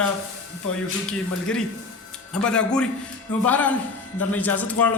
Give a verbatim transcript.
په یوټیوب کې ملګري به دا ګوري. نو بهرحال درنه اجازت غواړم.